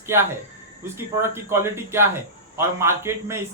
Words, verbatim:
क्या है, उसकी प्रोडक्ट की क्वालिटी क्या है और मार्केट में